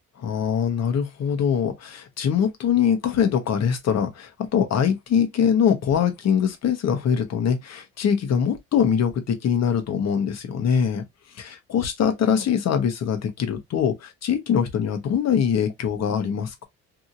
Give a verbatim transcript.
ああ、なるほど。地元にカフェとかレストラン、あと アイティー 系のコワーキングスペースが増えるとね、地域がもっと魅力的になると思うんですよね。こうした新しいサービスができると、地域の人にはどんないい影響がありますか？